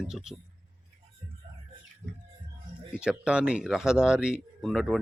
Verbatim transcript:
ఈ చెప్తాని రహదారి ఉన్నటువంటి